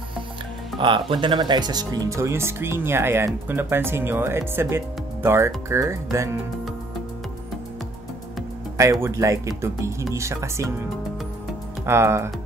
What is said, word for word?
Uh, punta naman tayo sa screen. So, yung screen niya, ayan, kung napansin nyo, it's a bit darker than I would like it to be. Hindi siya kasing uh,